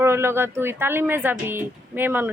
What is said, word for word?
বড় লগা তুই তালিমে যাবি মেয়ে মানুষ